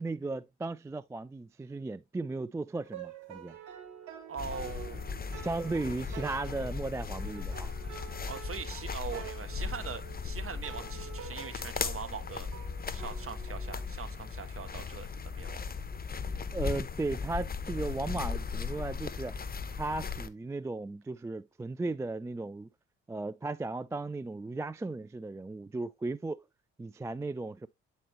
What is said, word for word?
那个当时的皇帝其实也并没有做错什么，感觉。哦。相对于其他的末代皇帝的话。哦，所以西哦，我明白，西汉的西汉的灭亡其实只是因为权臣王莽的上上跳下上上下跳导致的灭亡。呃，对他这个王莽怎么说呢？就是他属于那种就是纯粹的那种，呃，他想要当那种儒家圣人式的人物，就是回复以前那种是